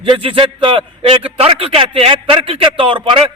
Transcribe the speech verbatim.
जिसे एक तर्क कहते हैं, तर्क के तौर पर